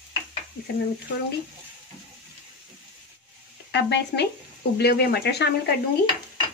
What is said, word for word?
इसे मैं मिक्स करूंगी। अब मैं इसमें उबले हुए मटर शामिल कर दूंगी।